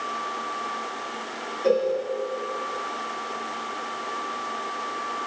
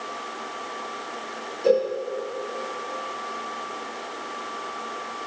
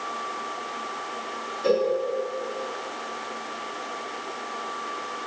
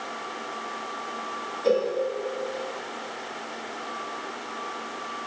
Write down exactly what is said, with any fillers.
(no speech)